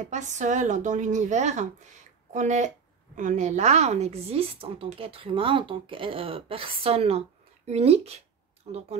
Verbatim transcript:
pas seul dans l'univers, qu'on est, on est là, on existe en tant qu'être humain, en tant que euh, personne unique. Donc on